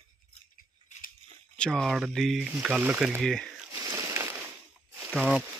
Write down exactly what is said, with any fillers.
झाड़ दी गल करिए तां